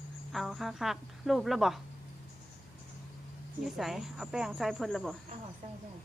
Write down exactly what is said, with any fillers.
เอาคักๆรูปแล้วบ่อยู่ใส่เอาแป้งใส่เพิ่นแล้วบ่เอาใส่ได้